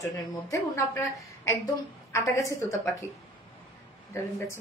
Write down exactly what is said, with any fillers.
জনের মধ্যে ওনা আপনারা একদম আটা গেছে তোতা পাখি ডালিম গাছে